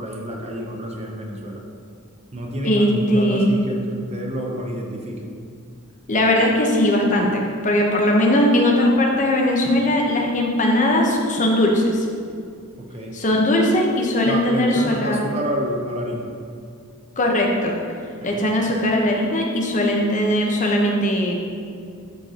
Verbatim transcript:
en la calle en otra ciudad en Venezuela. No tienen acostumbrado así que Este, ustedes los, los identifiquen. la verdad es que sí, bastante, porque por lo menos en otras partes de Venezuela las empanadas son dulces. Ok. Son dulces y suelen No, le tener su echan azúcar. azúcar al- a la harina. Correcto. Le echan azúcar a la harina y suelen tener solamente